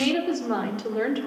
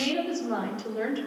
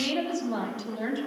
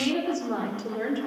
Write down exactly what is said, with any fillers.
Made up his mind to learn to